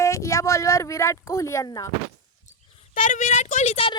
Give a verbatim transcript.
या बॉलवर विराट कोहली यांना. तर विराट कोहलीचा